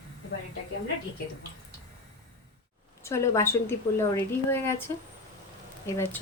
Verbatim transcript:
এবার এটাকে আমরা ঢেকে দেবো। চলো বাসন্তী পোলাও রেডি হয়ে গেছে। এবার